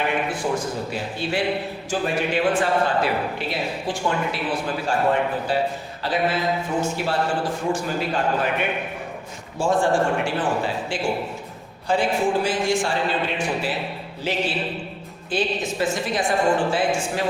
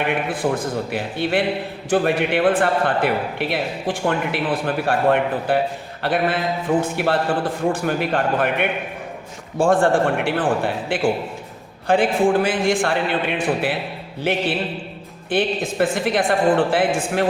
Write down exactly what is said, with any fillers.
की सोर्सेज होते हैं। इवन जो वेजिटेबल्स आप खाते हो, ठीक है, कुछ क्वांटिटी में उसमें भी कार्बोहाइड्रेट होता है। अगर मैं फ्रूट्स की बात करूँ तो फ्रूट्स में भी कार्बोहाइड्रेट बहुत ज़्यादा क्वांटिटी में होता है। देखो, हर एक फूड में ये सारे न्यूट्रिएंट्स होते हैं, लेकिन एक स्पेसिफिक ऐसा फूड होता है जिसमें